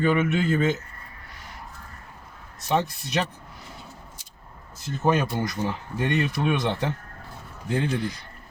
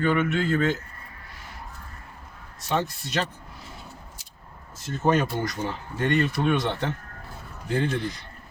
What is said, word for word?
Görüldüğü gibi sanki sıcak silikon yapılmış buna. Deri yırtılıyor zaten. Deri de değil.